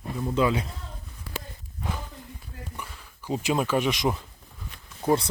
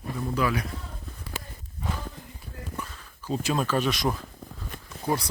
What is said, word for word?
Йдемо далі. Хлопчина каже, що корса